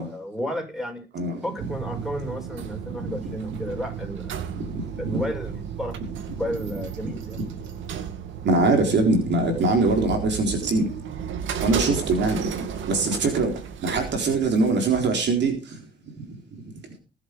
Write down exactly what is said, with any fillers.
ولا يعني فكك من ارقام انه مثلا ألفين وواحد وعشرين او كده، لا الموبايل محترم، موبايل جميل يعني. ما انا عارف يا ابني، ابن عمي برضه معاه ايفون ستاشر وانا شفته يعني، بس الفكره حتى فكره ان هو من ألفين وواحد وعشرين دي